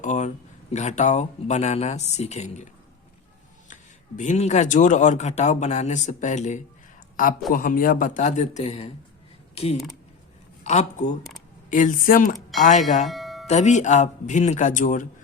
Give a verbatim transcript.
और घटाव बनाना सीखेंगे। भिन्न का जोड़ और घटाव बनाने से पहले आपको हम यह बता देते हैं कि आपको एलसीएम आएगा तभी आप भिन्न का जोड़